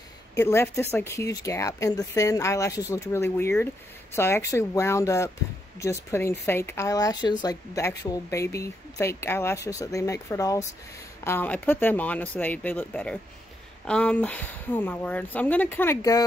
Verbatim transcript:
it left this like huge gap, and the thin eyelashes looked really weird. So I actually wound up just putting fake eyelashes, like the actual baby fake eyelashes that they make for dolls. Um, I put them on so they, they look better. Um, oh my word. So I'm going to kind of go